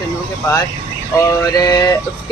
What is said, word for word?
के पास और उसके